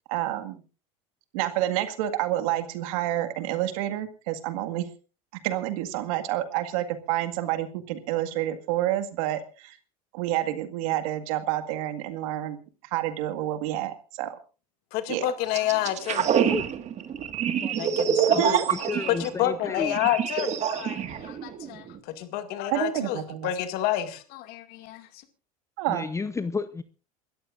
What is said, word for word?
Um, now for the next book, I would like to hire an illustrator because I'm only, I can only do so much. I would actually like to find somebody who can illustrate it for us, but we had to we had to jump out there and, and learn how to do it with what we had. So put your yeah. book in A I too. Put your book in A I too. Put your book in A I too. Bring it to life. Area. Oh. Yeah, you can put